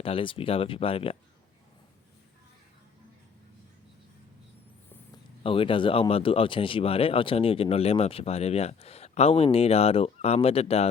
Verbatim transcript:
ဒါလေး speaker ပဲဖြစ်ပါတယ်ဗျဟုတ်ကဲ့ဒါဆိုအောက်မှာသူ့အောက်ချမ်းရှိပါတယ်အောက်ချမ်းလေးကိုကျွန်တော်လဲမှာဖြစ်ပါတယ်ဗျအာဝင်နေတာတို့အာမတတာ